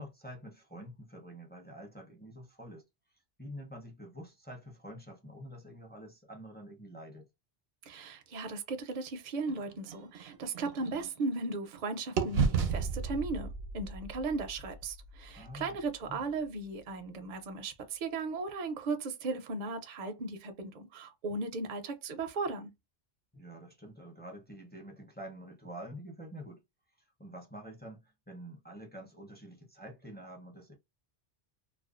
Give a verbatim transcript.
noch Zeit mit Freunden verbringe, weil der Alltag irgendwie so voll ist. Wie nimmt man sich bewusst Zeit für Freundschaften, ohne dass irgendwie auch alles andere dann irgendwie leidet? Ja, das geht relativ vielen Leuten so. Das klappt am besten, wenn du Freundschaften wie feste Termine in deinen Kalender schreibst. Ah, Kleine Rituale wie ein gemeinsamer Spaziergang oder ein kurzes Telefonat halten die Verbindung, ohne den Alltag zu überfordern. ja, das stimmt. Also gerade die Idee mit den kleinen Ritualen, die gefällt mir gut. Und was mache ich dann, wenn alle ganz unterschiedliche Zeitpläne haben und das